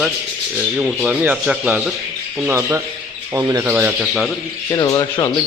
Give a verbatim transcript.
yumurtalarını yapacaklardır. Bunlar da on güne kadar yapacaklardır. Genel olarak şu anda